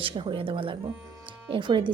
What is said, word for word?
পরিষ্কার করে দেওয়া লাগবে। এরপরে